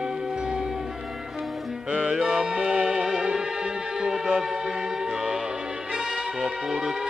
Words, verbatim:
É amor por toda a vida, só por